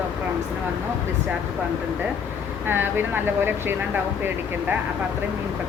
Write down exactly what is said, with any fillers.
Doctor റൗൺസിന് വന്നു, discharge പറഞ്ഞിട്ടുണ്ട്. പിന്നെ നല്ലപോലെ ക്ഷീണം ഉണ്ടാവും, പേടിക്കണ്ട. അപ്പോൾ അത്രയും ഇൻഫെക്ഷൻ